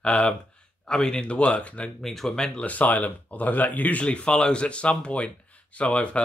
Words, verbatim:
Um, I mean, in the work, and I mean to a mental asylum, although that usually follows at some point, so I've heard.